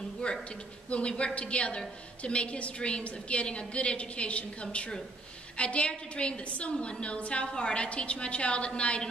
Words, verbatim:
work to, when we work together to make his dreams of getting a good education come true. I dare to dream that someone knows how hard I teach my child at night in